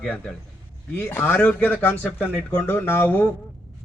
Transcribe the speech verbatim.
ಅಂತೇಳಿ ಈ ಆರೋಗ್ಯದ ಕಾನ್ಸೆಪ್ಟ್ ಅನ್ನು ಇಟ್ಕೊಂಡು ನಾವು